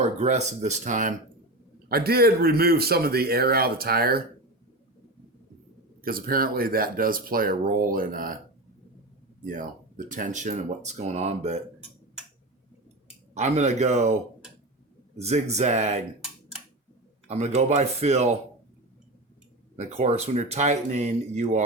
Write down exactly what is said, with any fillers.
aggressive this time. I did remove some of the air out of the tire because apparently that does play a role in, uh, you know, the tension and what's going on. But I'm going to go zigzag. I'm going to go by feel. And of course, when you're tightening, you are